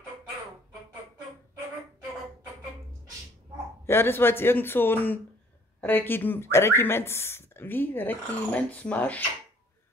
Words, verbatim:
Ja, das war jetzt irgend so ein Regiments, wie? Regimentsmarsch.